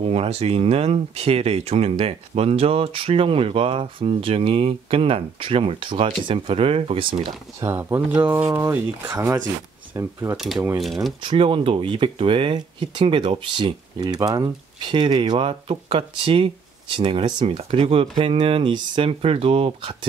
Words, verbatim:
제공을 할 수 있는 피엘에이 종류인데, 먼저 출력물과 훈증이 끝난 출력물 두 가지 샘플을 보겠습니다. 자, 먼저 이 강아지 샘플 같은 경우에는 출력 온도 이백 도에 히팅베드 없이 일반 피엘에이와 똑같이 진행을 했습니다. 그리고 옆에 있는 이 샘플도 같은